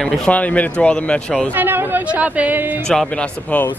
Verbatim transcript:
And we finally made it through all the metros. And now we're going shopping. Shopping, I suppose.